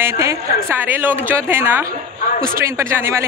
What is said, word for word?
थे सारे लोग जो थे ना उस ट्रेन पर जाने वाले